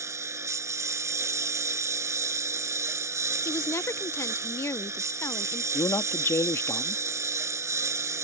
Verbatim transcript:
He was never content merely to tell an incident. You're not the jailer's daughter?